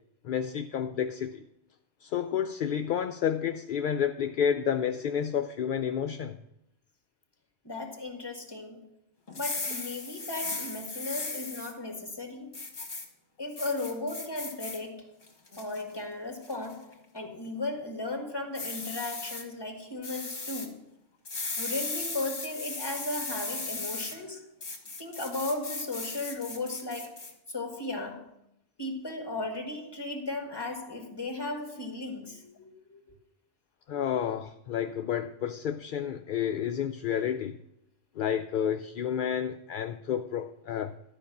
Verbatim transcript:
messy complexity. So, could silicon circuits even replicate the messiness of human emotion? That's interesting. But maybe that messiness is not necessary. If a robot can predict or it can respond and even learn from the interactions like humans do, wouldn't we perceive it as a having emotions? Think about the social robots like Sophia. People already treat them as if they have feelings. Oh, like, but perception i- isn't reality. Like uh, human anthropo uh,